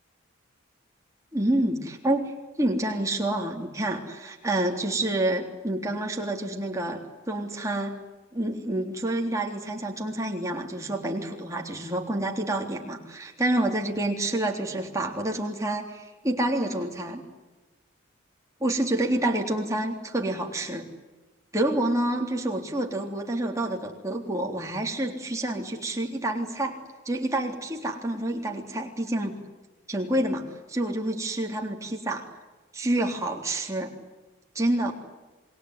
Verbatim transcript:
嗯，哎，就你这样一说啊，你看，呃，就是你刚刚说的，就是那个中餐，你你说意大利餐像中餐一样嘛，就是说本土的话，就是说更加地道一点嘛。但是我在这边吃了就是法国的中餐、意大利的中餐，我是觉得意大利中餐特别好吃。德国呢，就是我去过德国，但是我到的德德国，我还是趋向于去吃意大利菜，就是意大利的披萨，不能说意大利菜，毕竟挺贵的嘛，所以我就会吃他们的披萨，巨好吃，真的。